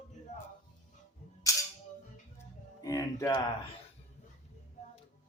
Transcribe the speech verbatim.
And uh,